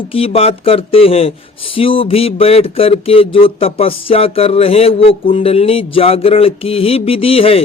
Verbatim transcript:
की बात करते हैं। शिव भी बैठ करके जो तपस्या कर रहे हैं वो कुंडलिनी जागरण की ही विधि है।